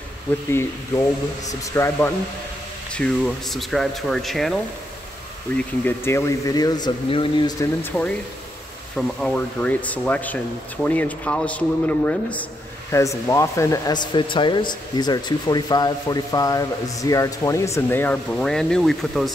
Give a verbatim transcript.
with the gold subscribe button to subscribe to our channel, where you can get daily videos of new and used inventory from our great selection. twenty inch polished aluminum rims, has Laufin S-Fit tires. These are two forty-five forty-five Z R twenties, and they are brand new. We put those